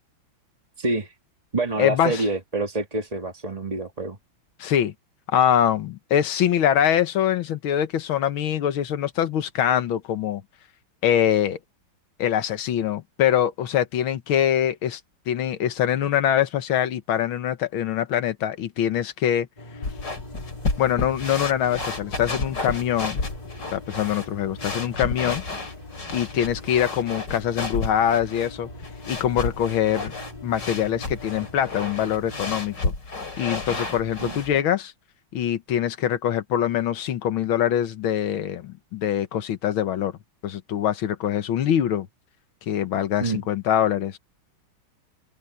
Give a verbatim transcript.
Sí, bueno, Es la bas- serie, pero sé que se basó en un videojuego. sí, am, es similar a eso en el sentido de que son amigos y eso, no estás buscando como eh, el asesino, pero, o sea, tienen que, es- tienen, están en una nave espacial y paran en una, ta- en una planeta y tienes que, bueno, no, no en una nave espacial, estás en un camión, estaba pensando en otro juego, estás en un camión y tienes que ir a como casas embrujadas y eso, y como recoger materiales que tienen plata, un valor económico. Y entonces, por ejemplo, tú llegas y tienes que recoger por lo menos cinco mil dólares de, de cositas de valor. Entonces tú vas y recoges un libro que valga Mm, cincuenta dólares.